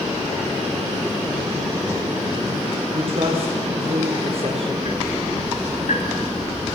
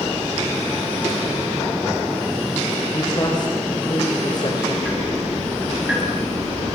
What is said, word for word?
This one's